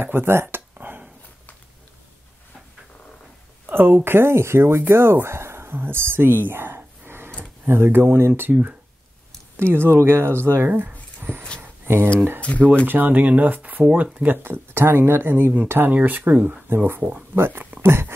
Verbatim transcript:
back with that. Okay, here we go. Let's see. Now they're going into these little guys there. And if it wasn't challenging enough before, they got the, the tiny nut and even tinier screw than before. But